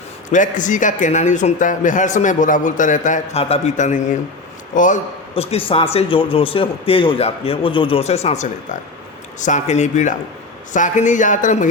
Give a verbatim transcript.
वह किसी का कहना नहीं सुनता है, वह हर समय बुरा बोलता रहता है, खाता पीता नहीं है और उसकी सांसें जोर जोर से तेज़ हो जाती हैं, वो जोर जोर से सांसें लेता है। सांकनी पीड़ा, सांकनी ज़्यादातर